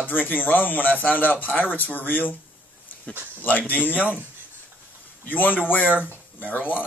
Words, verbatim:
drinking rum when I found out pirates were real. Like Dean Young. You wonder where marijuana